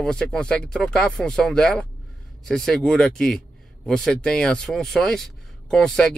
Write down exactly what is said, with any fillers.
Você consegue trocar a função dela. Você segura aqui, você tem as funções, consegue